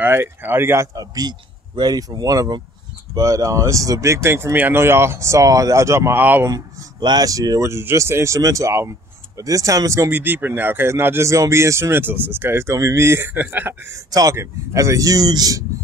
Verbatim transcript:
All right, I already got a beat ready from one of them, but uh, this is a big thing for me. I know y'all saw that I dropped my album last year, which was just an instrumental album, but this time it's gonna be deeper now. Okay, it's not just gonna be instrumentals. Okay, it's gonna be me talking. That's a huge